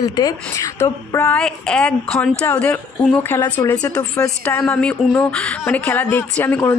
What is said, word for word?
খেলতে। তো প্রায় এক ঘন্টা ওদের উনো খেলা চলেছে। তো ফার্স্ট টাইম আমি উনো মানে খেলা দেখছি, আমি কোনো